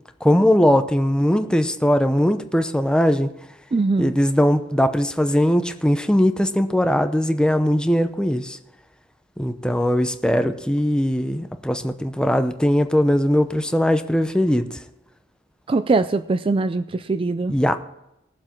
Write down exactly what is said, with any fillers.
Como o LoL tem muita história, muito personagem, Uhum. eles dão, dá pra eles fazerem, tipo, infinitas temporadas e ganhar muito dinheiro com isso. Então eu espero que a próxima temporada tenha pelo menos o meu personagem preferido. Qual que é o seu personagem preferido? Ya.